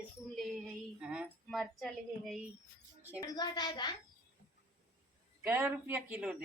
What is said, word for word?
लहसुन ले गई, मरचा ले गई। कै रुपया किलो दे?